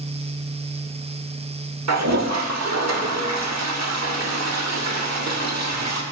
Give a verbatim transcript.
(no speech)